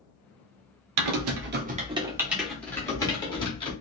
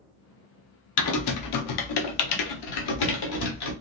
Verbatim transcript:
(no speech)